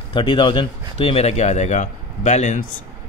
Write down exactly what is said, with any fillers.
Thirty thousand. तो ये मेरा क्या आ जाएगा, बैलेंस